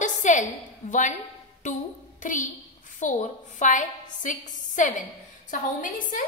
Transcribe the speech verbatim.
the cell one, two, three, four, five, six, seven. So how many cells?